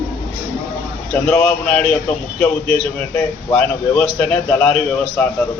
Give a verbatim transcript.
చంద్రబాబు నాయుడు యొక్క ముఖ్య ఉద్దేశం ఏంటంటే ఆయన వ్యవస్థనే దళారీ వ్యవస్థ అంటారు.